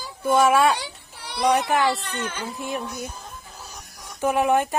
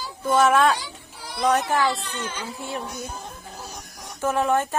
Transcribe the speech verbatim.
ตัวละร้อยเก้าสิบบางทีบางทีตัวละร้อยเก้า